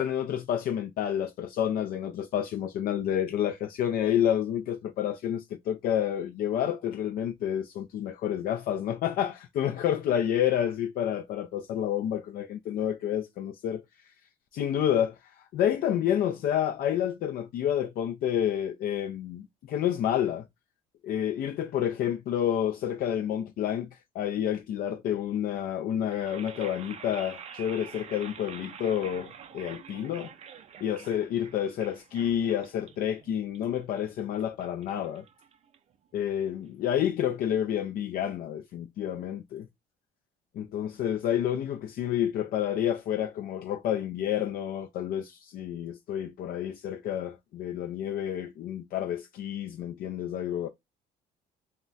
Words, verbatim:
en otro espacio mental, las personas en otro espacio emocional de relajación, y ahí las únicas preparaciones que toca llevarte realmente son tus mejores gafas, ¿no? Tu mejor playera, así para, para pasar la bomba con la gente nueva que vayas a conocer, sin duda. De ahí también, o sea, hay la alternativa de ponte, eh, que no es mala, eh, irte, por ejemplo, cerca del Mont Blanc, ahí alquilarte una, una, una cabañita chévere cerca de un pueblito eh, alpino y hacer, irte a hacer esquí, a hacer trekking, no me parece mala para nada. Eh, y ahí creo que el Airbnb gana definitivamente. Entonces, ahí lo único que sí me prepararía fuera como ropa de invierno, tal vez si estoy por ahí cerca de la nieve, un par de esquís, ¿me entiendes? Algo